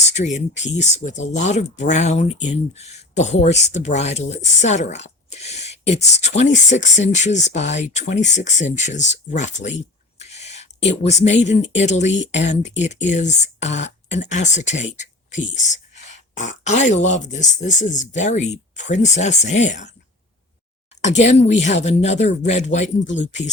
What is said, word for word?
equestrian piece with a lot of brown in the horse, the bridle, et cetera. It's twenty-six inches by twenty-six inches, roughly. It was made in Italy, and it is uh, an acetate piece. Uh, I love this. This is very Princess Anne. Again, we have another red, white, and blue piece